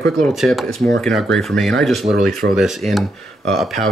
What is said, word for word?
Quick little tip, it's been working out great for me, and I just literally throw this in uh, a pouch